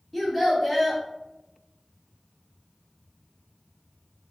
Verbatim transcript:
You go, girl.